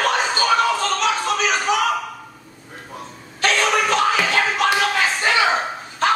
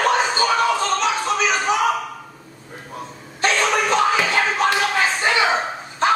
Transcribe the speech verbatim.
What is going on so the market's gonna be this wrong? He could be buying everybody up at center.